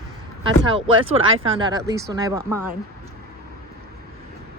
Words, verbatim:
That's how, well, that's what I found out, at least when I bought mine.